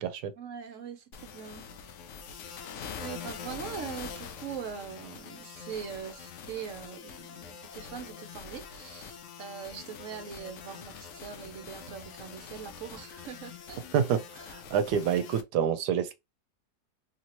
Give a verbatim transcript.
Parfait. Ouais, ouais, c'est trop bien. Euh, enfin, vraiment, euh, surtout, euh, c'est euh, c'était euh, fun de te parler. Euh, je devrais aller voir ma petite sœur et l'aider un peu avec la vaisselle, la pauvre. Ok, bah écoute, on se laisse